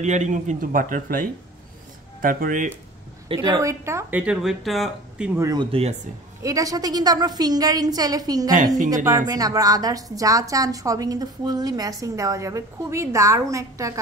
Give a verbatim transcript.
ইয়ারিংও কিন্তু বাটারফ্লাই। তারপরে এটার ওয়েটটা এটার ওয়েটটা তিন ভরির মধ্যেই আছে। এটার সাথে কিন্তু আমরা ফিঙ্গারিং চাইলে ফিঙ্গারিং দিতে পারবেন, আবার আদার্স যা চান সবই কিন্তু ফুললি ম্যাচিং দেওয়া যাবে। খুবই দারুণ একটা